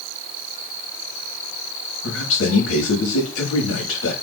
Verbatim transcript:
Perhaps then he pays a visit every night that